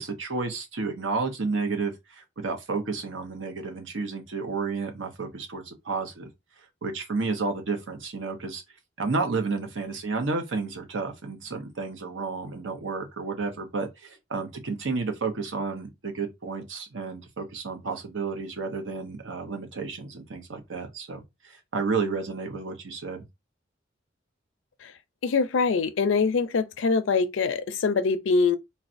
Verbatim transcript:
It's a choice to acknowledge the negative without focusing on the negative and choosing to orient my focus towards the positive, which for me is all the difference, you know, because I'm not living in a fantasy. I know things are tough and some things are wrong and don't work or whatever, but um, to continue to focus on the good points and to focus on possibilities rather than uh, limitations and things like that. So I really resonate with what you said. You're right, and I think that's kind of like, uh, somebody being